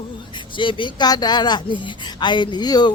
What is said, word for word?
ṣebí kádàrá ni àìní owó.